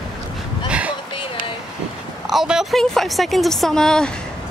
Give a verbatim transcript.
That's Portofino. Oh, they're playing Five Seconds of Summer.